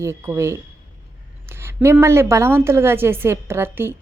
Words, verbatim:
ఎక్కువే. మిమ్మల్ని బలవంతులుగా చేసే ప్రతి